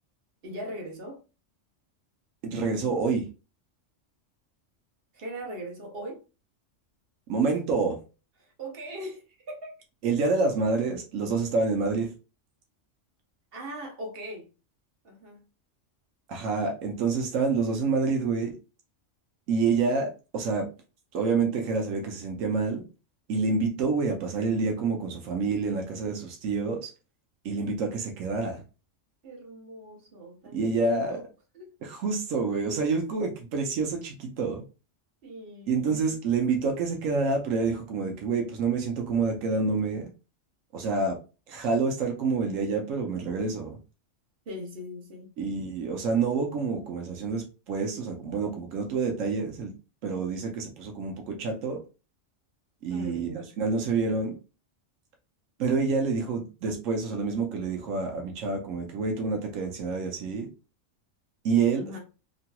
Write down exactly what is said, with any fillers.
¿Y ya regresó? Regresó hoy. ¿Jera regresó hoy? Momento. Ok. El Día de las Madres, los dos estaban en Madrid. Ah, ok. Ajá. Ajá, entonces estaban los dos en Madrid, güey. Y ella, o sea, obviamente Jera sabía que se sentía mal. Y le invitó, güey, a pasar el día como con su familia en la casa de sus tíos. Y le invitó a que se quedara. Hermoso, tan Y ella, chiquito. justo, güey, o sea, yo como que precioso chiquito. Y Sí. entonces le invitó a que se quedara, pero ella dijo como de que, güey, pues no me siento cómoda quedándome. O sea, jalo estar como el día allá, pero me regreso. Sí, sí, sí, sí. Y, o sea, no hubo como conversación después, o sea, como- bueno, como que no tuve detalles, el- pero dice que se puso como un poco chato Ay, y al final no se vieron. Pero ella le dijo después, o sea, lo mismo que le dijo a, a mi chava, como de que, güey, tuve un ataque de ansiedad y así. Y él ajá.